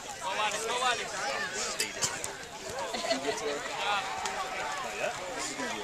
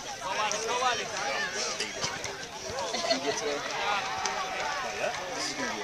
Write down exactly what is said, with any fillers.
You get to there? Not yet. This is gonna be